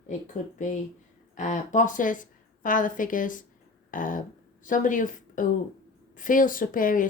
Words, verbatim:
It could be uh, bosses, father figures, uh, somebody who, who feels superior